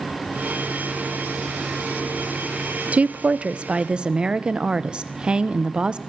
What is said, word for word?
Two portraits by this American artist hang in the Boston